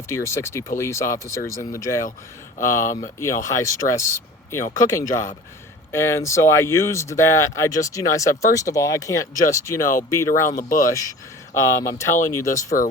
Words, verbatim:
fifty or sixty police officers in the jail, um, you know, high stress, you know, cooking job. And so I used that. I just, you know, I said, first of all, I can't just, you know, beat around the bush. Um, I'm telling you this for a